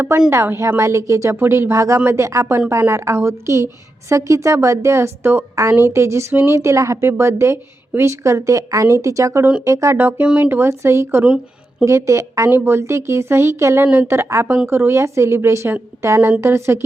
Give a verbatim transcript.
पण डाव ह्या मालिकेच्या पुढील भागामध्ये आपण पाहणार आहोत की सखीचा बर्थडे असतो आणि तेजस्विनी तिला हॅपी बर्थडे विश करते आणि तिच्याकडून एका डॉक्युमेंटवर सही करून घेते आणि बोलते की सही केल्यानंतर आपण करूया सेलिब्रेशन। त्यानंतर सखी